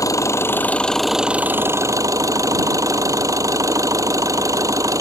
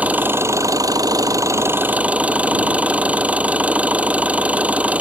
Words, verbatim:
(no speech)